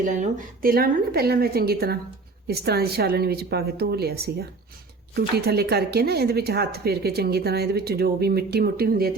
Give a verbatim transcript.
ਤਿਲਾਂ ਨੂੰ ਤਿਲਾਂ ਨੂੰ ਨਾ ਪਹਿਲਾਂ ਮੈਂ ਚੰਗੀ ਤਰ੍ਹਾਂ ਇਸ ਤਰ੍ਹਾਂ ਦੀ ਛਾਲਣੀ ਵਿੱਚ ਪਾ ਕੇ ਧੋ ਲਿਆ ਸੀਗਾ। ਟੂਟੀ ਥੱਲੇ ਕਰਕੇ ਨਾ ਇਹਦੇ ਵਿੱਚ ਹੱਥ ਫੇਰ ਕੇ ਚੰਗੀ ਤਰ੍ਹਾਂ ਇਹਦੇ ਵਿੱਚ ਜੋ ਵੀ ਮਿੱਟੀ ਮੁੱਟੀ ਹੁੰਦੀ ਹੈ